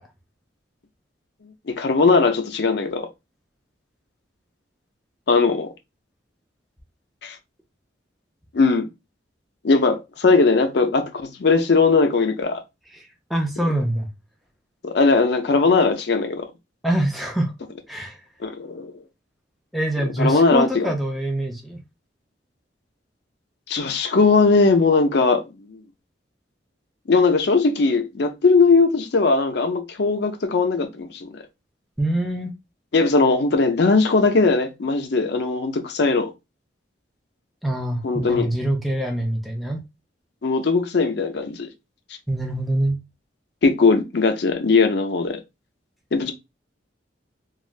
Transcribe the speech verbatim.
えカルボナーラはちょっと違うんだけど、あの、うん。やっぱ、そうだけどね、やっぱ、あとコスプレしてる女の子もいるから、あ、そうなんだ。あれ、あれカルボナーラは違うんだけど、あ、そう。ちょっとね、うん、え、じゃあ女カルボ子校とナーラは違う。かどういうイメージ？女子校はね、もうなんか、でもなんか正直、やってる内容としては、なんかあんま驚愕と変わんなかったかもしれない。うーん。いや、その、本当ね、男子校だけだよね。マジで、あの、本当臭いの。ああ、本当に。なんかもう二郎系ラーメンみたいな。もう男臭いみたいな感じ。なるほどね。結構ガチな、リアルな方で。やっぱちょ